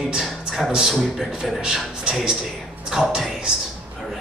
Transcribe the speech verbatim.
It's kind of a sweet big finish. It's tasty. It's called taste.